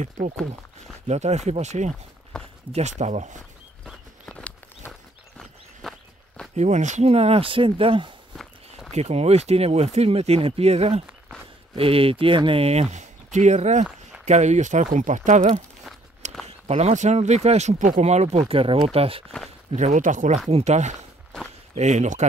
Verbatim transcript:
Poco, la otra vez que pasé ya estaba. Y bueno, es una senda que, como veis, tiene buen firme, tiene piedra, eh, tiene tierra que ha debido estar compactada. Para la marcha nórdica es un poco malo porque rebotas, rebotas con las puntas en los